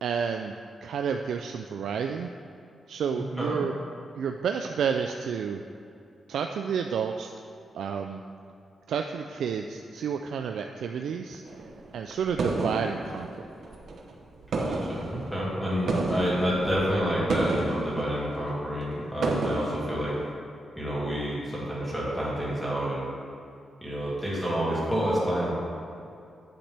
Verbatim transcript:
and kind of give some variety. So your your best bet is to talk to the adults, um, talk to the kids, see what kind of activities, and sort of divide and conquer. Gotcha. Okay. And I, I definitely like that, you know, dividing and conquering. Um, I also feel like, you know, we sometimes try to plan things out and, you know, things don't always go as planned.